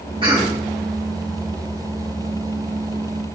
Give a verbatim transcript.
(no speech)